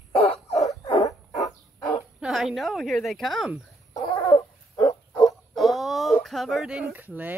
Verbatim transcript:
I know, here they come. All covered in clay.